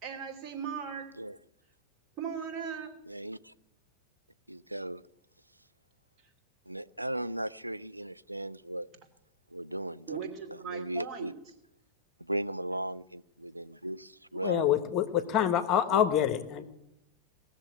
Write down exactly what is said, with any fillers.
And I see Mark. Yeah. Come on up. Yeah, he, he's got a, I don't, I'm not sure he understands what we're doing. Which is my point. Bring him along and introduce. Well, with, with, with time, I'll, I'll get it. I,